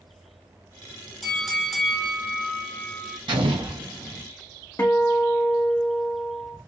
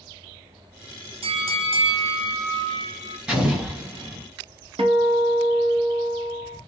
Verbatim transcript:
(no speech)